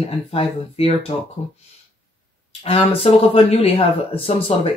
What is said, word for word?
and five and fear talk. Um, some of you have some sort of